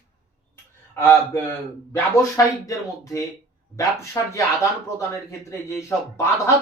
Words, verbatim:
ব্যবসায়িকদের মধ্যে ব্যবসার যে আদান প্রদানের ক্ষেত্রে যেসব বাধা